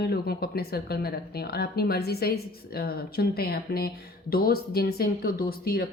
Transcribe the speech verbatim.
लोगों को अपने सर्कल में रखते हैं और अपनी मर्जी से ही चुनते हैं अपने दोस्त जिनसे इनको दोस्ती रख